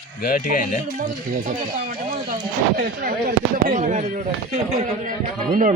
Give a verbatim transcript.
గట్టిగా అయిందా?